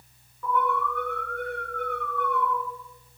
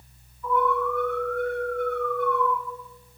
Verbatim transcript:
(no speech)